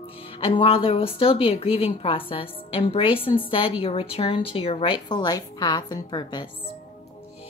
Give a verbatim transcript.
And while there will still be a grieving process, embrace instead your return to your rightful life path and purpose.